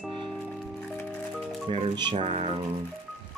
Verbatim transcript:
Meron siyang